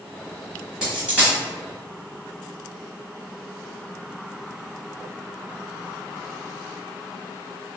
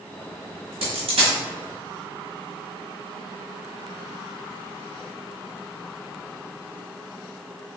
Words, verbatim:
(no speech)